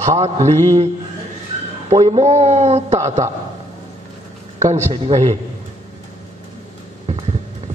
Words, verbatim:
Hadli poimo tak tak kan saya juga he